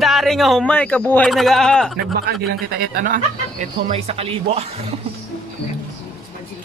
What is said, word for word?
Dari nga humay, kabuhay na gaha. Nagbakal, gilang kita it, ano ah? It humay sa kalibo.